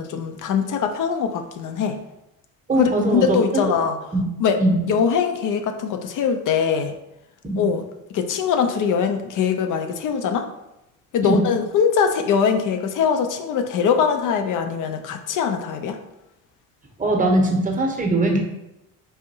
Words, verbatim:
좀 단체가 펴는 것 같기는 해. 어, 그리고 맞아, 근데 맞아. 또 있잖아. 왜 응. 여행 계획 같은 것도 세울 때, 어, 이렇게 친구랑 둘이 여행 계획을 만약에 세우잖아? 근데 응. 너는 혼자 세- 여행 계획을 세워서 친구를 데려가는 타입이야? 아니면 같이 하는 타입이야? 어, 나는 진짜 사실 여행